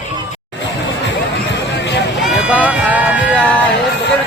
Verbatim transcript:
हे बा आम्ही हे